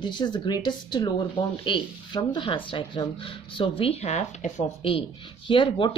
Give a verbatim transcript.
which is the greatest lower bound A from the Hash diagram. So we have f of A. Here what